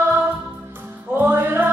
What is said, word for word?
Ой,